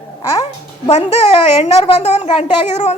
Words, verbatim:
ಆ ಬಂದು ಎಣ್ಣವ್ರು ಬಂದು ಒಂದು ಗಂಟೆ ಆಗಿದ್ರು